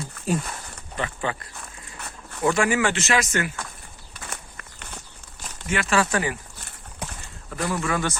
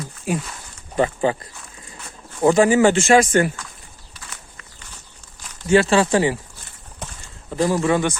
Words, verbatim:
İn. Bak bak. Oradan inme, düşersin. Diğer taraftan in. Adamın brandası